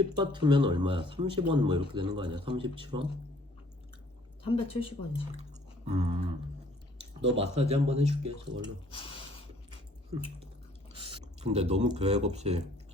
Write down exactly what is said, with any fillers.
십 바트면 얼마야? 삼십 원 뭐 이렇게 되는 거 아니야? 삼십칠 원? 삼백칠십 원이지. 음, 너 마사지 한번 해줄게 저걸로. 근데 너무 계획 없이